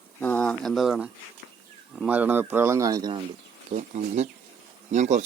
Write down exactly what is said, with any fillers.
എന്താ പറയണേ മരണവെപ്രാളം കാണിക്കുന്നുണ്ട്. അപ്പോൾ അങ്ങനെ ഞാൻ കുറച്ച്